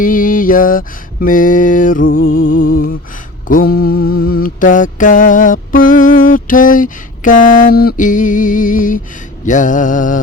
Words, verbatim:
Ia Meru kum taka petai kan i ya